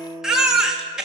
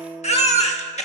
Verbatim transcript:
(no speech)